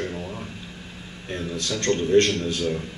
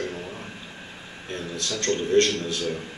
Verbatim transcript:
And the Central Division is a